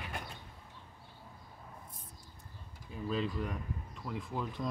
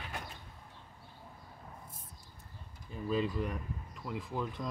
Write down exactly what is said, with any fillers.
Getting ready for that twenty-four time.